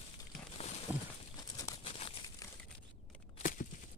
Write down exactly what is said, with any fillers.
(no speech)